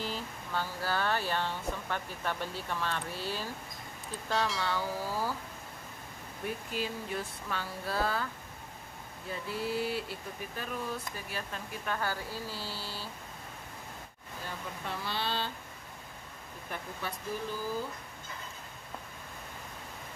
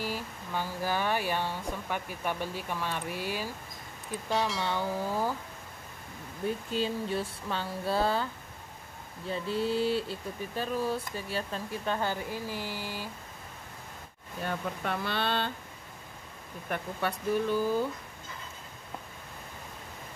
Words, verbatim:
mangga yang sempat kita beli kemarin. Kita mau bikin jus mangga, jadi ikuti terus kegiatan kita hari ini. Ya, pertama kita kupas dulu.